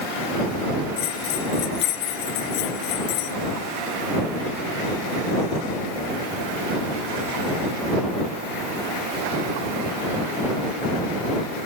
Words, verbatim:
(no speech)